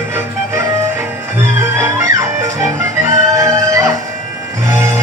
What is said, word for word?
(no speech)